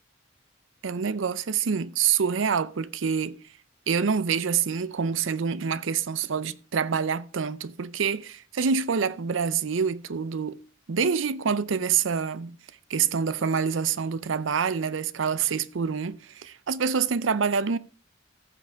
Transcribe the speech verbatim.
É um negócio assim surreal, porque eu não vejo assim como sendo um- uma questão só de trabalhar tanto, porque se a gente for olhar para o Brasil e tudo, desde quando teve essa questão da formalização do trabalho, né, da escala seis por um, as pessoas têm trabalhado